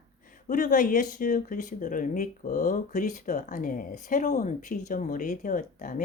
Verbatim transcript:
우리가 예수 그리스도를 믿고 그리스도 안에 새로운 피조물이 되었다면